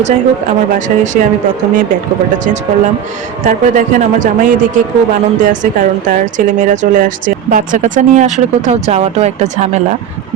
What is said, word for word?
যাই হোক, আমার বাসায় এসে আমি প্রথমে বেড কভারটা চেঞ্জ করলাম। তারপরে দেখেন আমার জামাই এদিকে খুব আনন্দে আছে, কারণ তার ছেলেমেয়েরা চলে আসছে। বাচ্চা কাচ্চা নিয়ে আসলে কোথাও যাওয়াটাও একটা ঝামেলা।